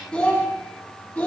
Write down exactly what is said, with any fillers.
Yes.